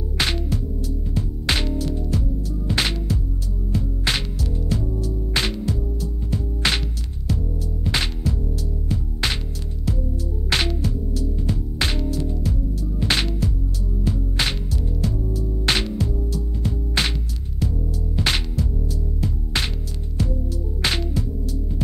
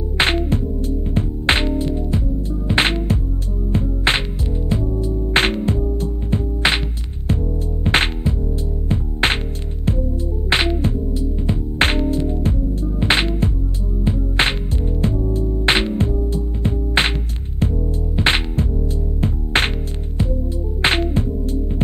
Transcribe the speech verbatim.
(no speech)